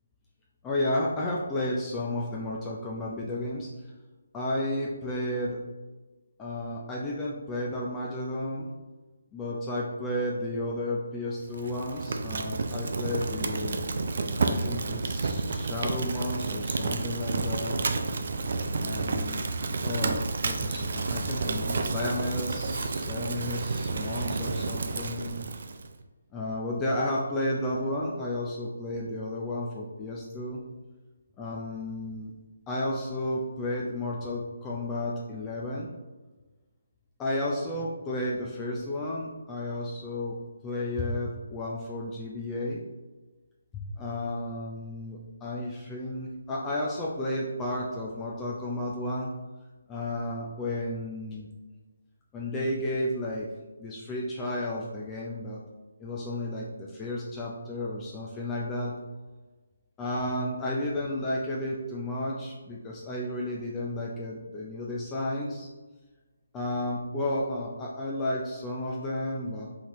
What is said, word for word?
Oh yeah, I have played some of the Mortal Kombat video games. I played. Uh, I didn't play the Armageddon, but I played the other P S two ones. Um, I played the. I think it's Shadow Monks or something like that. And or let me see. I think the Siamese, Siamese monks or something. Uh, but yeah, I have played that one. I also played the other one for P S two. Um, I also played Mortal Kombat eleven. I also played the first one. I also played one for G B A. Um, I think I I also played part of Mortal Kombat one uh, when when they gave like this free trial of the game, but it was only like the first chapter or something like that. And I didn't like it too much because I really didn't like it, the new designs. Um, well, uh, I, I like some of them, but